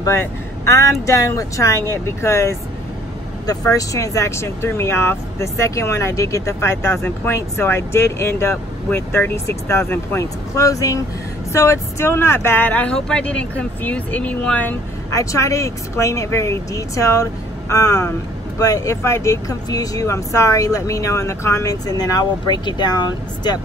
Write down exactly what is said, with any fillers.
But I'm done with trying it because the first transaction threw me off. The second one, I did get the five thousand points, so I did end up with thirty-six thousand points closing. So it's still not bad. I hope I didn't confuse anyone. I try to explain it very detailed. Um, but if I did confuse you, I'm sorry. Let me know in the comments, and then I will break it down step